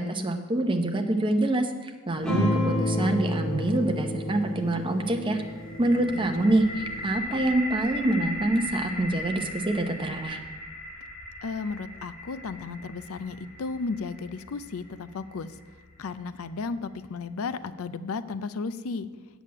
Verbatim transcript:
batas waktu dan juga tujuan jelas. Lalu keputusan diambil berdasarkan pertimbangan objek ya. Menurut kamu nih, apa yang paling menantang saat menjaga diskusi data terarah? Uh, menurut aku tantangan terbesarnya itu menjaga diskusi tetap fokus, karena kadang topik melebar atau debat tanpa solusi.